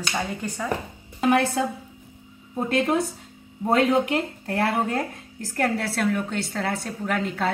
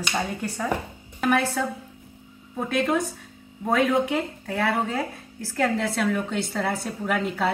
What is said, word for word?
मसाले के साथ हमारे सब पोटैटोज बॉइल्ड होके तैयार हो गए। इसके अंदर से हम लोग को इस तरह से पूरा निकाल